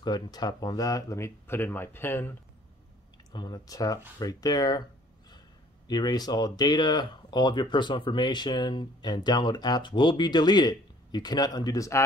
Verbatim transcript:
Go ahead and tap on that. Let me put in my pin. I'm going to tap right there. Erase all data, all of your personal information, and download apps will be deleted. You cannot undo this action.